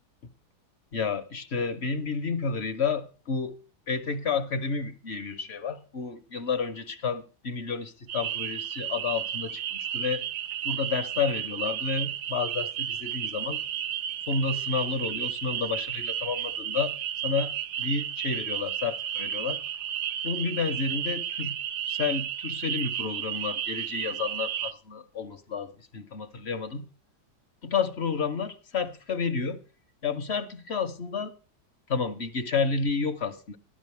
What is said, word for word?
Ya, işte, benim bildiğim kadarıyla bu BTK Akademi diye bir şey var. Bu yıllar önce çıkan bir milyon istihdam projesi adı altında çıkmıştı ve burada dersler veriyorlardı ve bazı dersleri izlediğin zaman sonunda sınavlar oluyor. O sınavı da başarıyla tamamladığında sana bir şey veriyorlar, sertifika veriyorlar. Bunun bir benzerinde Türksel Turkcell'in bir programı var. Geleceği yazanlar tarzında olması lazım. İsmini tam hatırlayamadım. Bu tarz programlar sertifika veriyor. Ya bu sertifika aslında tamam bir geçerliliği yok aslında.